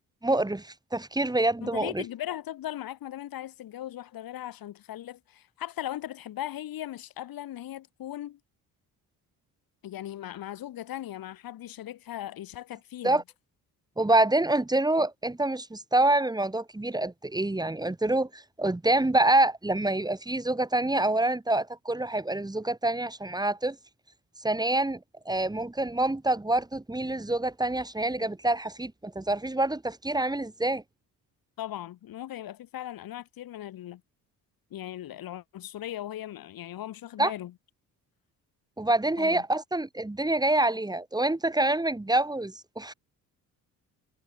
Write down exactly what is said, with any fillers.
مقرف، تفكير بجد انت ليه مقرف. تجبرها تفضل معاك ما دام انت عايز تتجوز واحده غيرها عشان تخلف؟ حتى لو انت بتحبها هي مش قابله ان هي تكون يعني مع مع زوجة تانية، مع حد يشاركها يشاركك فيها. بالظبط. وبعدين قلت له انت مش مستوعب الموضوع كبير قد ايه، يعني قلت له قدام بقى لما يبقى فيه زوجة تانية، اولا انت وقتك كله هيبقى للزوجة التانية عشان معاها طفل. ثانيا آه، ممكن مامتك برضو تميل للزوجة التانية عشان هي اللي جابت لها الحفيد، ما انت متعرفيش برضو التفكير عامل ازاي. طبعا ممكن يبقى في فعلا انواع كتير من ال... يعني ال- العنصرية، وهي م- يعني هو مش واخد صح. باله. وبعدين هي هو اصلا الدنيا جاية عليها وانت كمان متجوز.